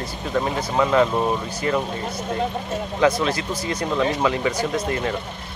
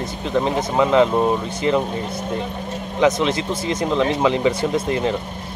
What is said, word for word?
Al principio también de semana lo, lo hicieron, este, la solicitud sigue siendo la misma, la inversión de este dinero.